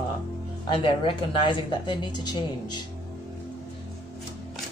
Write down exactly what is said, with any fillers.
and they're recognizing that they need to change.